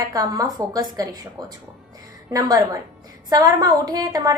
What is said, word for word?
કામમાં ફોકસ કરી શકો છો. નંબર વન, સવારમાં ઉઠીને તમારે